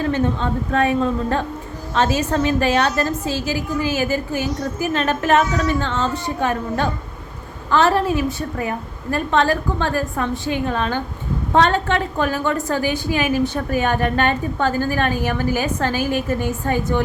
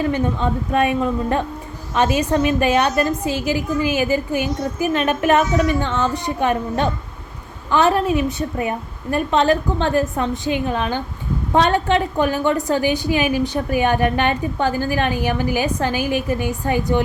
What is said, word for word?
ും അഭിപ്രായങ്ങളുമുണ്ട്. അതേസമയം ദയാധനം സ്വീകരിക്കുന്നതിനെ എതിർക്കുകയും കൃത്യം നടപ്പിലാക്കണമെന്ന് ആവശ്യക്കാരുമുണ്ട്. ആരാണ് ഈ നിമിഷപ്രിയ? എന്നാൽ പലർക്കും അത് സംശയങ്ങളാണ്. പാലക്കാട് കൊല്ലങ്കോട് സ്വദേശിനിയായ നിമിഷപ്രിയ രണ്ടായിരത്തി പതിനൊന്നിലാണ് യമനിലെ സനയിലേക്ക് നഴ്സായി ജോലി